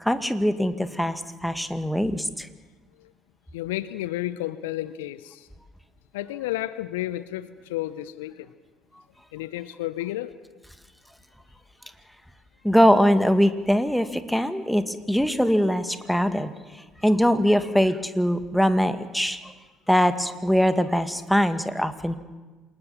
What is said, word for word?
contributing to fast fashion waste. You're making a very compelling case. I think I'll have to brave a thrift stroll this weekend. Any tips for a beginner? Go on a weekday if you can, it's usually less crowded. And don't be afraid to rummage. That's where the best finds are often